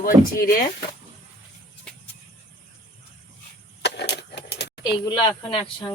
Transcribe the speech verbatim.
জিরে, এইগুলো এখন একসঙ্গে